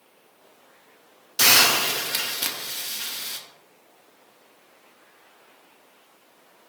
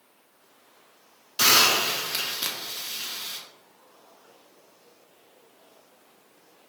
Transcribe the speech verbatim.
(no speech)